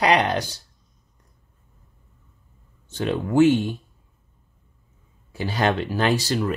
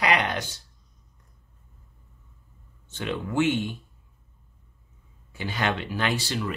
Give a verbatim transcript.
has so that we can have it nice and rich.